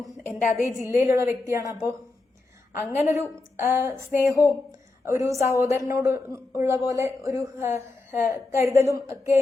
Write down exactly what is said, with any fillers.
എൻ്റെ അതേ ജില്ലയിലുള്ള വ്യക്തിയാണ്. അപ്പോൾ അങ്ങനൊരു സ്നേഹവും ഒരു സഹോദരനോട് ഉള്ള പോലെ ഒരു കരുതലും ഒക്കെ